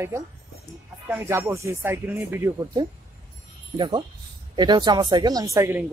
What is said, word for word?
Cycle. আজকে আমি যাবো সেই সাইকেল নিয়ে ভিডিও করতে। দেখো এটা হচ্ছে আমার সাইকেল, আমি সাইকেলিং